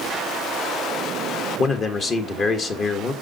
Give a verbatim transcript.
One of them received a very severe wound.